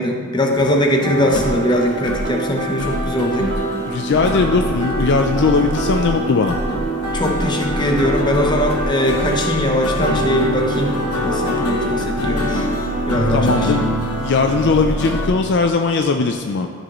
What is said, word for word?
Biraz gaza da getirdi aslında. Birazcık pratik yapsam şimdi çok güzel olacak. Rica ederim dostum. Yardımcı olabildiysem ne mutlu bana. Çok teşekkür ediyorum. Ben o zaman e, kaçayım yavaştan şeye bir bakayım. Nasıl yapıyormuş, nasıl yapıyormuş. Biraz daha çalışayım. Yardımcı olabileceğim bir konu olsa her zaman yazabilirsin bana.